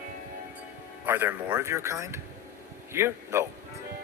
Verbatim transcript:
Are there more of your kind? Here? No.